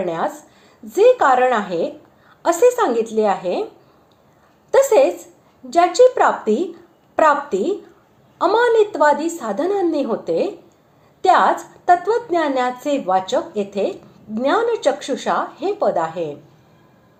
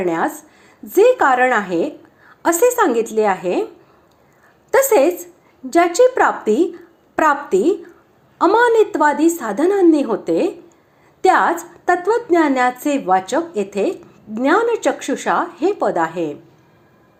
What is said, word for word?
करण्यास जे कारण आहे असे सांगितले आहे, तसेच ज्याची प्राप्ती प्राप्ती अमानित्वादी साधनांनी होते त्याच तत्वज्ञानाचे वाचक येथे ज्ञानचक्षुषा हे पद आहे.